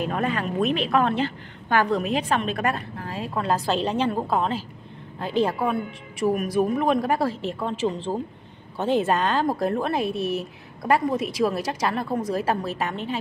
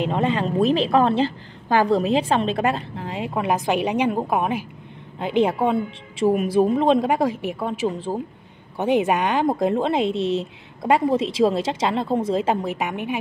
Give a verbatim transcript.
Nó là hàng múi mẹ con nhá. Hoa vừa mới hết xong đây các bác ạ. Đấy, còn lá xoáy lá nhăn cũng có này. Đấy, đẻ con chùm rúm luôn các bác ơi, đẻ con chùm rúm. Có thể giá một cái lũa này thì các bác mua thị trường thì chắc chắn là không dưới tầm mười tám đến hai mươi